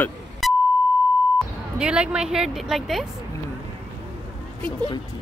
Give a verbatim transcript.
Do you like my hair like this? Mm. Pretty? So pretty.